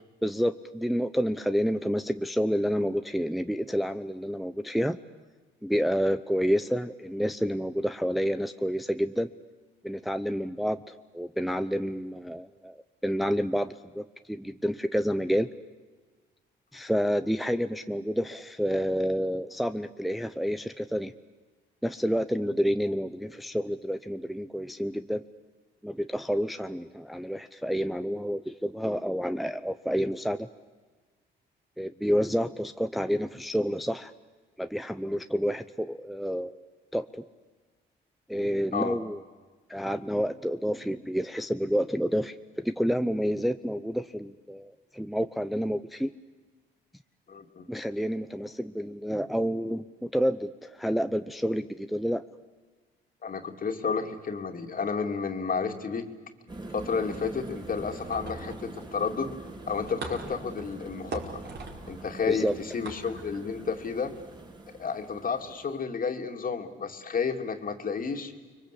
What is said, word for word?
بالظبط، دي النقطة اللي مخليني متمسك بالشغل اللي أنا موجود فيه، إن بيئة العمل اللي أنا موجود فيها بيئة كويسة، الناس اللي موجودة حواليا ناس كويسة جدا، بنتعلم من بعض وبنعلم بنعلم بعض خبرات كتير جدا في كذا مجال. فدي حاجة مش موجودة في صعب إنك تلاقيها في أي شركة تانية. نفس الوقت المديرين اللي موجودين في الشغل دلوقتي مديرين كويسين جدا، ما بيتأخروش عن عن الواحد في أي معلومة هو بيطلبها أو عن أو في أي مساعدة. بيوزعوا التاسكات علينا في الشغل صح، ما بيحملوش كل واحد فوق آه، طاقته. آه، لو اه قعدنا وقت إضافي بيتحسب الوقت الإضافي، فدي كلها مميزات موجودة في ال- في الموقع اللي أنا موجود فيه، مخليني متمسك بال أو متردد هل أقبل بالشغل الجديد ولا لأ. انا كنت لسه اقول لك الكلمه دي. انا من من معرفتي بيك الفتره اللي فاتت، انت للاسف عندك حته التردد، او انت بتخاف تاخد ال- المخاطره. انت خايف بالظبط تسيب الشغل اللي انت فيه ده. انت ما تعرفش الشغل اللي جاي إيه نظامه، بس خايف انك ما تلاقيش